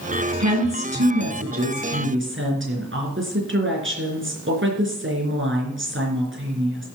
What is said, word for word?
Hence, two messages can be sent in opposite directions over the same line simultaneously.